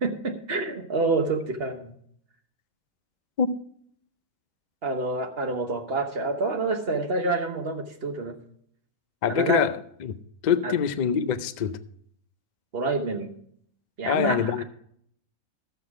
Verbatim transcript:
Oh, tutti fanno. انا انا ما توقعتش، اتوقع بس سالتها شويه عشان موضوع باتيستوتا ده. على انا فكرة توتي مش من جيل باتيستوتا. قريب مني يا اه عم. يعني بعد